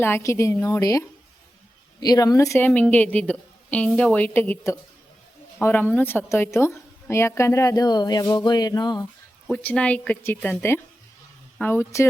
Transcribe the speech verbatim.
ಹಾಕಿದ್ದೀನಿ ನೋಡಿ. ಇವರಮ್ಮನು ಸೇಮ್ ಹಿಂಗೆ ಇದ್ದಿದ್ದು, ಹಿಂಗೆ ವೈಟಾಗಿತ್ತು. ಅವರಮ್ಮನು ಸತ್ತೋಯ್ತು. ಯಾಕಂದರೆ ಅದು ಯಾವಾಗೋ ಏನೋ ಹುಚ್ಚು ನಾಯಿ ಕಚ್ಚಿತ್ತಂತೆ. ಆ ಹುಚ್ಚು